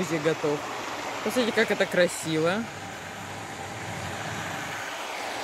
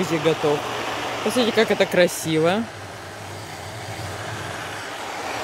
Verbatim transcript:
Готов. Посмотрите, как это красиво.